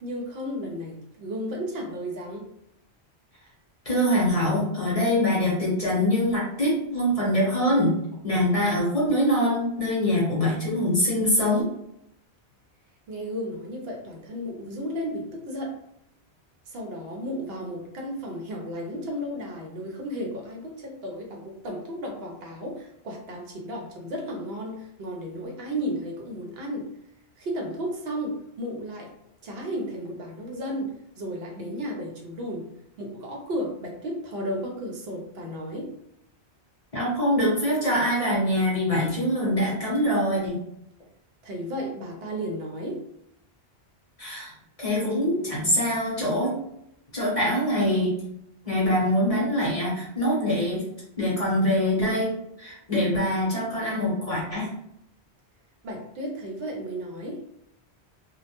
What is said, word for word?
Nhưng không, lần này gương vẫn trả lời rằng Thưa hoàng hậu, ở đây bà đẹp tuyệt trần nhưng mặt tít muôn phần đẹp hơn. Nàng ta ở khuất núi non, nơi nhà của bảy chú hùng sinh sống. nghe Hương nói như vậy toàn thân mụ rút lên vì tức giận. Sau đó mụ vào một căn phòng hẻo lánh trong lâu đài, nơi không hề có ai bước chân tới, và mụ tẩm thuốc độc vào táo. Quả táo chín đỏ trông rất là ngon, ngon đến nỗi ai nhìn thấy cũng muốn ăn. Khi tẩm thuốc xong, mụ lại trá hình thành một bà nông dân, rồi lại đến nhà bảy chú đùn. Mụ gõ cửa, Bạch Tuyết thò đầu qua cửa sổ và nói: Cháu không được phép cho ai vào nhà vì bảy chú hùng đã cấm rồi. Thấy vậy bà ta liền nói: Thế cũng chẳng sao, chỗ chỗ táo ngày ngày bà muốn bán lẻ nốt để để còn về đây để bà cho con ăn một quả. Bạch Tuyết thấy vậy mới nói: